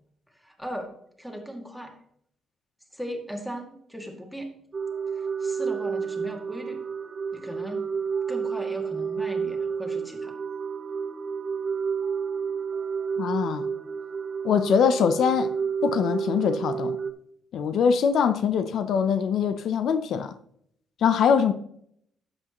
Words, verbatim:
二跳得更快，C 呃三就是不变，四的话呢就是没有规律，你可能更快，也有可能慢一点，或者是其他。啊，我觉得首先不可能停止跳动，我觉得心脏停止跳动，那就那就出现问题了。然后还有什么？